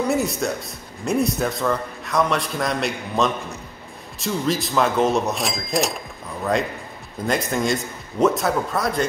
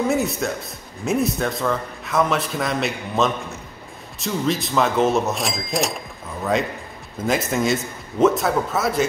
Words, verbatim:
mini steps. Mini steps are how much can I make monthly to reach my goal of one hundred K, all right? The next thing is what type of project